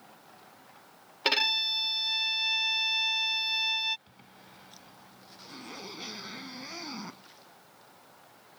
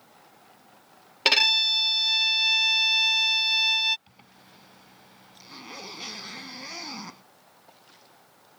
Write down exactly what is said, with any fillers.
(no speech)